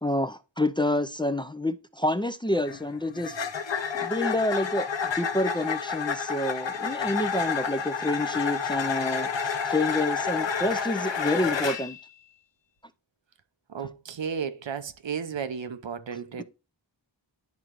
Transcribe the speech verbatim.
uh, with us and with honestly also, and they just build uh, like a deeper connections uh, in any kind of like a friendships and uh, strangers, and trust is very important. Okay, trust is very important.